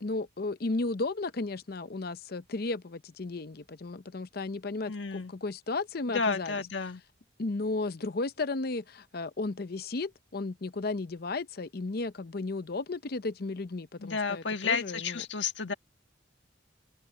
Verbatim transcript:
Ну, э, им неудобно, конечно, у нас, э, требовать эти деньги, потем потому что они понимают, в ко в М. какой ситуации мы Да, да, оказались. да. Но, с другой стороны, э, он-то висит, он никуда не девается, и мне как бы неудобно перед этими людьми, потому что Да, это появляется тоже, ну чувство стыда.